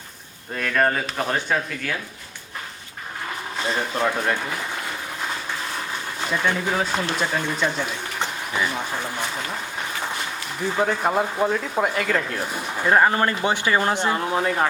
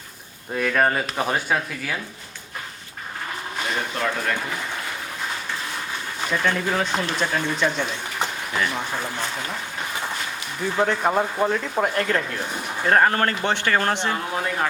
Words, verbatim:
তো এটা হলো একটা হলস্টাইন ফ্রিজিয়ান, এটা তোরাটা দেখুন, চারটা নিবিল অনেক সুন্দর, চারটা নিবিল চার জায়গায়, হ্যাঁ মাশাআল্লাহ মাশাআল্লাহ। দুই পারে কালার কোয়ালিটি পরে একই রাখি। এর আনুমানিক বয়সটা কেমন আছে? আনুমানিক